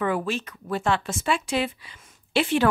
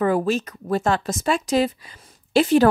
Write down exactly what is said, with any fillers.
for a week with that perspective. If you don't